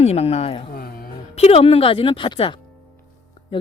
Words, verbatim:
막 나와요. 음. 필요 없는 가지는 바짝